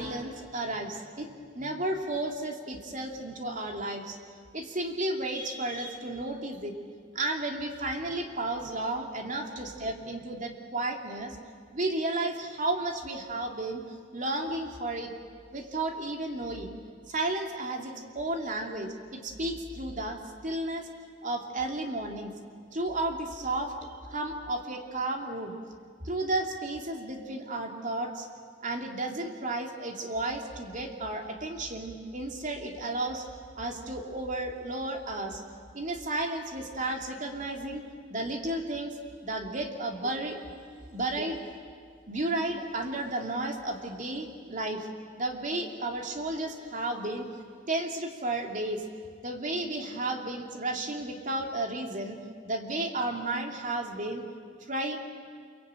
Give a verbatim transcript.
silence arrives. It never forces itself into our lives. It simply waits for us to notice it. And when we finally pause long enough to step into that quietness, we realize how much we have been longing for it without even knowing. Silence has its own language. It speaks through the stillness of early mornings, throughout the soft hum of a calm room, through the spaces between our thoughts, and it doesn't raise its voice to get our attention. Instead, it allows us to overload us. In a silence, we start recognizing the little things that get a buried, buried buried under the noise of the day life, the way our shoulders have been tensed for days, the way we have been rushing without a reason, the way our mind has been trying